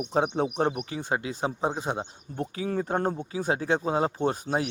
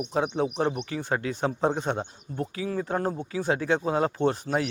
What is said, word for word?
लवकरात लवकर बुकिंगसाठी संपर्क साधा. बुकिंग मित्रांनो, बुकिंगसाठी काय कोणाला फोर्स नाही.